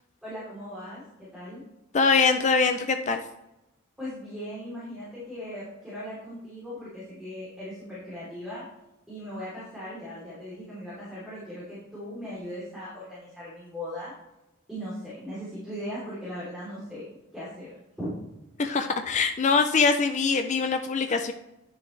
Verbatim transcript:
Hola, ¿cómo vas? ¿Qué tal? Todo bien, todo bien, ¿tú qué tal? Pues bien, imagínate que quiero hablar contigo porque sé que eres súper creativa y me voy a casar, ya, ya te dije que me iba a casar, pero quiero que tú me ayudes a organizar mi boda y no sé, necesito ideas porque la verdad no sé qué hacer. No, sí, así vi, vi una publicación